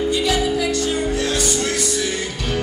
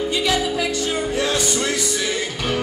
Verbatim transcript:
You get the picture. Yes, we see.